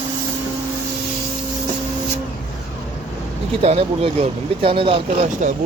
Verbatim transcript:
İki tane burada gördüm. Bir tane de arkadaşlar bu